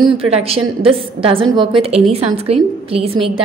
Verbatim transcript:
In production, this doesn't work with any sunscreen. Please make that